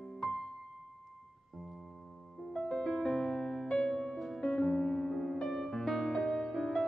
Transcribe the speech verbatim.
(no speech)